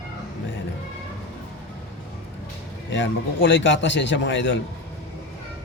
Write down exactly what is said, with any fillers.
Ayan, ayan magkukulay gatas yan siya mga idol.